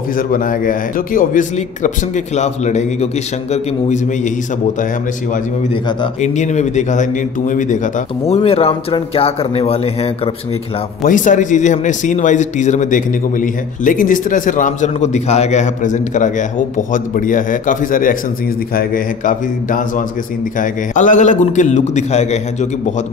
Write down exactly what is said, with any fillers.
Officer बनाया गया है, जो कि ऑब्वियसली करप्शन के खिलाफ लड़ेंगे, क्योंकि शंकर की मूवीज में यही सब होता है। हमने शिवाजी में भी देखा था, इंडियन में भी देखा था, इंडियन टू में भी देखा था। तो मूवी में रामचरण क्या करने वाले हैं करप्शन के खिलाफ, वही सारी चीजें हमने सीन वाइज टीजर में देखने को मिली है। लेकिन जिस तरह से रामचरण को दिखाया गया है, प्रेजेंट करा गया है, वो बहुत बढ़िया है। काफी सारे एक्शन सीन्स दिखाए गए हैं, काफी डांस वांस के सीन दिखाए गए हैं, अलग अलग उनके लुक दिखाए गए हैं, जो कि बहुत